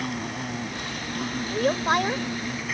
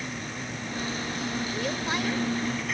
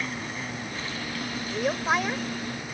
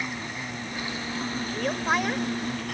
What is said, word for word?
Real fire?